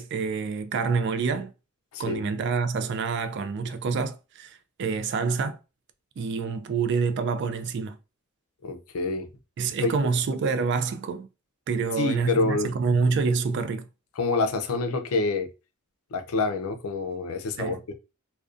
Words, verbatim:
eh, carne molida, Sí. condimentada, sazonada con muchas cosas, eh, salsa y un puré de papa por encima. Ok. Es, es Oye, como súper básico, pero en sí, Argentina se pero come mucho y es súper rico. como la sazón es lo que, la clave, ¿no? Como ese Sí. sabor.